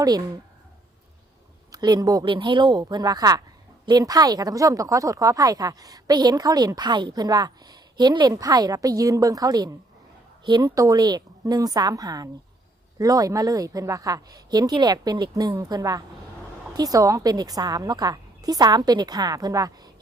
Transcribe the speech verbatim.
เล่นเล่นโบกเล่นไฮโลเพื่อนว่าค่ะเล่นไพ่ค่ะท่านผู้ชมต้องขอโทษขออภัยค่ะไปเห็นเขาเล่นไพ่เพื่อนว่าเห็นเล่นไพ่แล้วไปยืนเบิ่งเขาเล่นเห็นตัวเลขหนึ่งสามหารลอยมาเลยเพื่อนว่าค่ะเห็นที่แรกเป็นเลขหนึ่งเพื่อนว่าที่สองเป็นเลขสามเนาะค่ะที่สามเป็นเลขห้าเพื่อนว่า